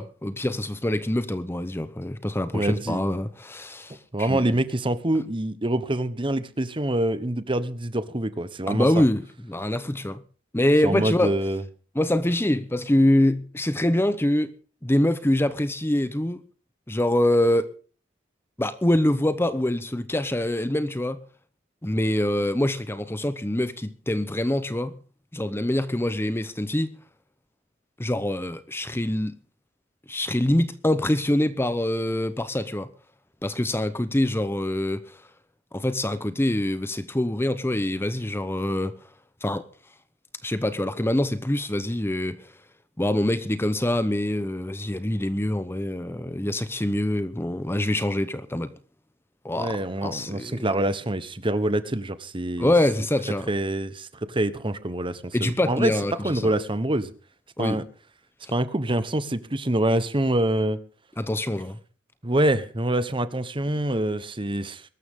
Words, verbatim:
Au pire, ça se passe mal avec une meuf, t'es en mode bon, vas-y, je je passerai à la prochaine, Ouais, c'est pas si. grave. Vraiment, les mecs qui s'en foutent, ils, ils représentent bien l'expression euh, une de perdue, dix de retrouvée, quoi. C'est Ah vraiment bah ça. oui, bah, rien à foutre, tu vois. Mais C'est en ouais, tu mode. vois, euh, moi, ça me fait chier parce que je sais très bien que des meufs que j'apprécie et tout, genre, euh, bah, ou elles le voient pas, ou elles se le cachent à elles-mêmes, tu vois. Mais euh, moi, je serais carrément conscient qu'une meuf qui t'aime vraiment, tu vois, genre de la manière que moi j'ai aimé certaines filles, genre, euh, je serais, l- je serais limite impressionné par, euh, par ça, tu vois. Parce que ça a un côté, genre, euh, en fait, ça a un côté, euh, c'est toi ou rien, tu vois, et vas-y, genre, euh, enfin, je sais pas, tu vois. Alors que maintenant, c'est plus, vas-y, euh, bon, mon mec, il est comme ça, mais euh, vas-y, lui, il est mieux, en vrai, euh, il y a ça qui fait mieux, bon, bah, je vais changer, tu vois. T'es en mode, Ouais, waouh, on, ah, on sent que la c'est. relation est super volatile. Genre, c'est Ouais, c'est c'est ça, tu très, vois. très, c'est très, très étrange comme relation. Et C'est- tu peux pas En vrai, tenir, c'est pas trop tenir une ça. relation amoureuse. C'est pas un, Oui, c'est pas un couple. J'ai l'impression que c'est plus une relation. euh, attention, genre. Ouais, une relation attention. euh, c'est.